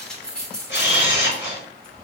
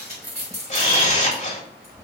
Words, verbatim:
(no speech)